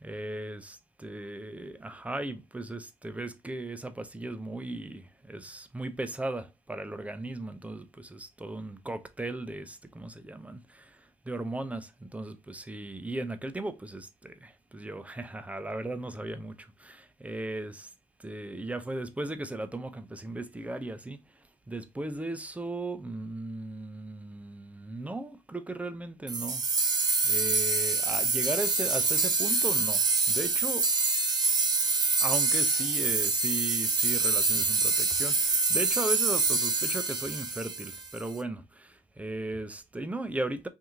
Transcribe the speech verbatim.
Este, ajá, y pues este, ves que esa pastilla es muy, es muy pesada para el organismo, entonces pues es todo un cóctel de este, ¿cómo se llaman? De hormonas, entonces pues sí, y en aquel tiempo pues este, pues yo, la verdad no sabía mucho, este, y ya fue después de que se la tomó que empecé a investigar y así, después de eso, mmm, no, creo que realmente no. Eh, a llegar a este, hasta ese punto, no. De hecho, aunque sí, eh, sí, sí, relaciones sin protección. De hecho, a veces hasta sospecho que soy infértil, pero bueno. Este, y no, y ahorita